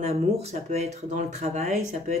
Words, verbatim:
L'amour, ça peut être dans le travail, ça peut être